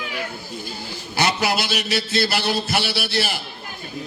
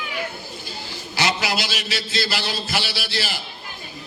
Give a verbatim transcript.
আপনার আমাদের নেত্রী বেগম খালেদা জিয়া